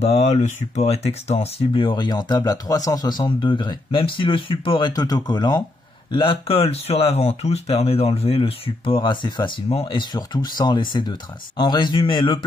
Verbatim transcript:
Bas, le support est extensible et orientable à trois cent soixante degrés. Même si le support est autocollant, la colle sur la ventouse permet d'enlever le support assez facilement et surtout sans laisser de traces. En résumé, le